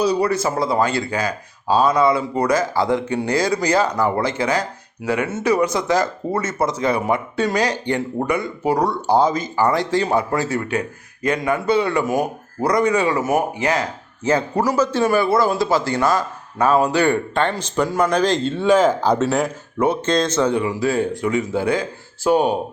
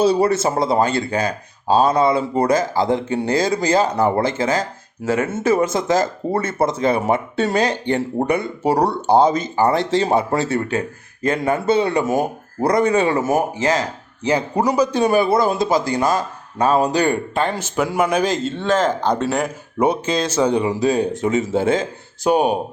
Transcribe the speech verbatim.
முப்பது கோடி சம்பளத்தை வாங்கியிருக்கேன், ஆனாலும் கூட அதற்கு நேர்மையாக நான் உழைக்கிறேன். இந்த ரெண்டு வருஷத்தை கூலி படத்துக்காக மட்டுமே என் உடல், பொருள், ஆவி அனைத்தையும் அர்ப்பணித்து விட்டேன். என் நண்பர்களிடமோ உறவினர்களிடமோ ஏன் என் குடும்பத்தினமே கூட வந்து பார்த்திங்கன்னா நான் வந்து டைம் ஸ்பெண்ட் பண்ணவே இல்லை அப்படின்னு லோகேஷ் ராஜர்கள் வந்து சொல்லியிருந்தார். ஸோ